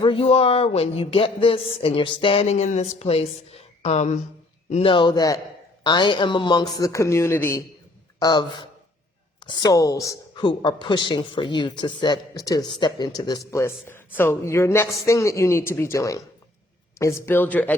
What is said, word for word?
Wherever you are, when you get this and you're standing in this place, um, know that I am amongst the community of souls who are pushing for you to set to step into this bliss. So your next thing that you need to be doing is build your